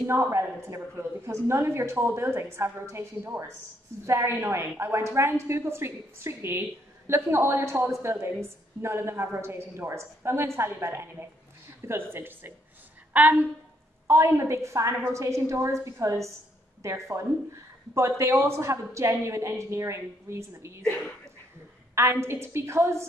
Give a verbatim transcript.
not relevant to Liverpool because none of your tall buildings have rotating doors. It's very annoying. I went around Google Street, Street View, looking at all your tallest buildings, none of them have rotating doors. But I'm going to tell you about it anyway, because it's interesting. Um, I'm a big fan of rotating doors because they're fun, but they also have a genuine engineering reason that we use them. And it's because